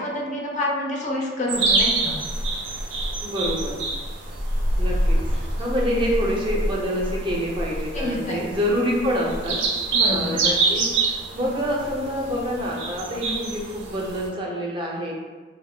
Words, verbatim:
पद्धतीनं फार म्हणजे सोयीस्कर होतं नाही का? बरोबर. नक्कीच. हां, म्हणजे हे थोडेसे बदल असे केले पाहिजेत केले आणि पाहिजे. जरुरी पण असतात. अ, बरोबर. नक्कीच. मग अ, समजा बघा ना, आता आताही म्हणजे खूप बदलत चाललेलं आहे.